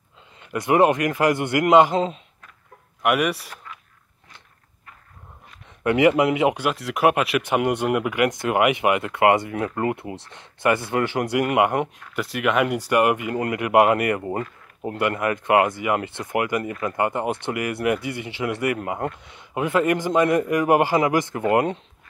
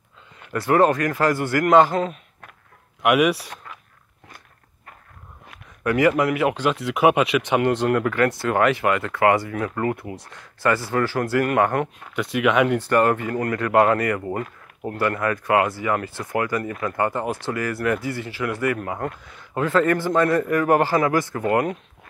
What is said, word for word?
Es würde auf jeden Fall so Sinn machen, alles. Bei mir hat man nämlich auch gesagt, diese Körperchips haben nur so eine begrenzte Reichweite quasi wie mit Bluetooth. Das heißt, es würde schon Sinn machen, dass die Geheimdienste da irgendwie in unmittelbarer Nähe wohnen, um dann halt quasi ja mich zu foltern, die Implantate auszulesen, während die sich ein schönes Leben machen. Auf jeden Fall eben sind meine äh, Überwacher nervös geworden.